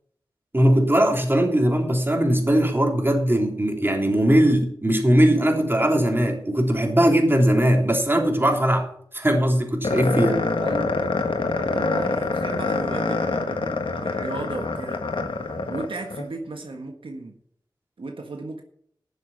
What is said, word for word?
انا كنت بلعب شطرنج زمان، بس انا بالنسبه لي الحوار بجد م- يعني ممل، مش ممل. انا كنت بلعبها زمان وكنت بحبها جدا زمان، بس انا كنتش بعرف العب فاهم قصدي؟ كنت شايف فيها. خلي بالك برضو الرياضة وكده، وانت قاعد في البيت مثلا ممكن، وانت فاضي ممكن